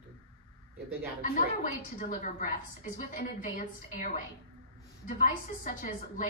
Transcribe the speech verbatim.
if they got a Another trait. way to deliver breaths is with an advanced airway. Devices such as